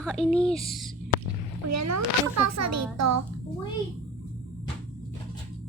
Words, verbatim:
Nakainis. Kuya, ano nakapasa dito? Wait.